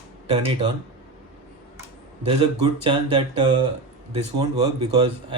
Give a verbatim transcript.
turn it on. There's a good chance that uh, this won't work because